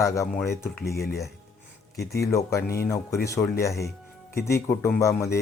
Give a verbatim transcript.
रागामुळे तुटली गेली आहेत. किती लोकांनी नोकरी सोडली आहे, किती कुटुंबामध्ये